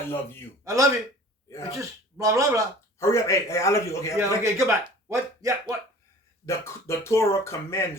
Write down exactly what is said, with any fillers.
I love you. I love you. Yeah. It's just blah, blah, blah. Hurry up. Hey, hey, I love you. Okay. Yeah, okay, goodbye. What? Yeah, what? The, the Torah commends